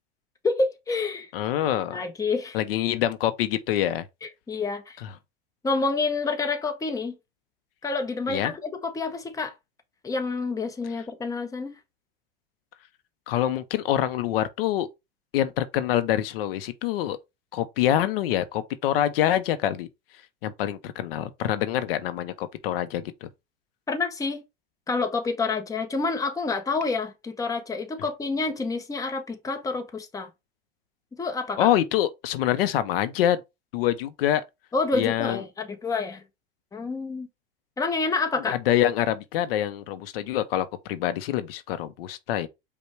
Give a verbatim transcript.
Oh, Lagi. lagi ngidam kopi gitu ya? Iya. Kal Ngomongin perkara kopi nih, kalau di tempatnya Iya? Kakak itu kopi apa sih, Kak, yang biasanya terkenal sana? Kalau mungkin orang luar tuh yang terkenal dari Sulawesi tuh kopi anu ya, kopi Toraja aja kali yang paling terkenal. Pernah dengar gak namanya kopi Toraja gitu? Pernah sih, kalau kopi Toraja, cuman aku nggak tahu ya, di Toraja itu kopinya jenisnya Arabica atau Robusta. Itu apa, Kak? Oh, itu sebenarnya sama aja, dua juga. Oh, dua juga Yang ya? Ada dua ya? Mmm. Emang yang enak apa, Kak? ada yang Arabica, ada yang Robusta juga. Kalau aku pribadi sih lebih suka Robusta ya.